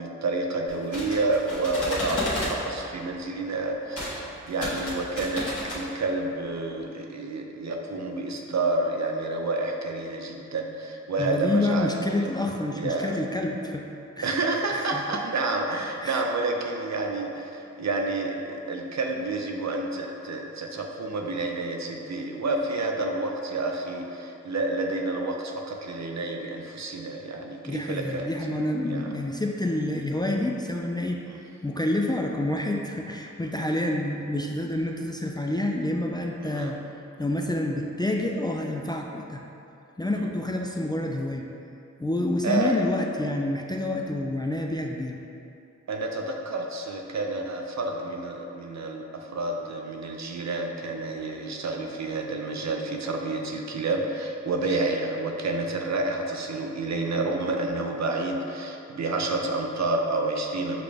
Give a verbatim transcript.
بطريقة دورية ونعرف في منزلنا. يعني وكان الكلب يقوم بإصدار يعني روائح كريهة جدا، وهذا ما لا مشكلة جعلني الأخ مش مشكلة يعني الكلب. نعم نعم، ولكن يعني يعني الكلب يجب أن ت- ت- تقوم بعناية به، وفي هذا الوقت يا أخي لا لدينا الوقت فقط للعناية بأنفسنا. يعني دي كيف لك حقيقة دي أن حقيقة أنا تكون يعني يعني سبت الهواية دي بسبب إن إيه مكلفة رقم واحد وأنت حاليا مش هتقدر إن أنت تصرف عليها، يا إما بقى أنت لو مثلا بتتاجر أه هتنفعك وقتها، إنما أنا كنت واخدها بس مجرد هواية و- وثانيا آه الوقت يعني محتاجة وقت وعناية بيها كبيرة. أنا تذكرت كان فرد من من الأفراد من الجيران كان يشتغل في هذا المجال في تربية الكلاب وبيعها، وكانت الرائحة تصل إلينا رغم أنه بعيد بعشرة أمتار أو عشرين